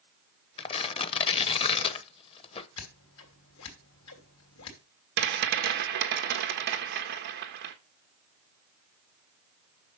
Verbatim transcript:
(no speech)